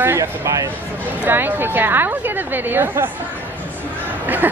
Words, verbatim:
You have to buy it. Giant Kit Kat. I will get a video.